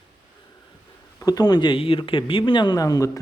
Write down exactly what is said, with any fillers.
보통은 이제 이렇게 미분양 나는 것들